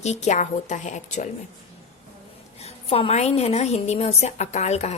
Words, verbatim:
कि क्या होता है एक्चुअल में। फामाइन है ना, हिंदी में उसे अकाल कहा